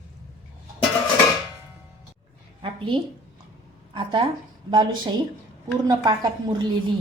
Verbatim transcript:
आपली आता बालुशाही पूर्ण पाकात मुरलेली